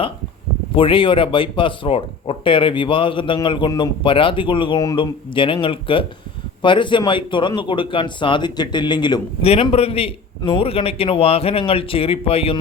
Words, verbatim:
പുഴയോര bypass road ഒട്ടേറെ വിവാദങ്ങൾ കൊണ്ടും പരാതികൾ കൊണ്ടും ജനങ്ങൾക്ക് പരസ്യമായി തുറന്നു കൊടുക്കാൻ സാധിച്ചിട്ടില്ലെങ്കിലും ദിനംപ്രതി നൂറുകണക്കിന് വാഹനങ്ങൾ ചീറിപ്പായുന്ന